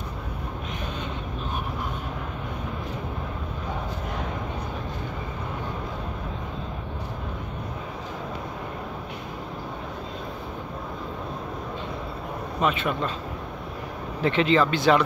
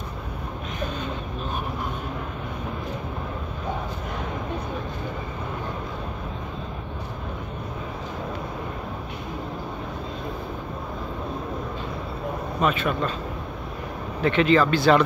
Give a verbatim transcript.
माशाल्लाह। देखिए जी, आप भी ज़्यादा